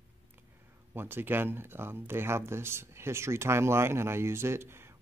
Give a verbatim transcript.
Once again, um, they have this history timeline, and I use it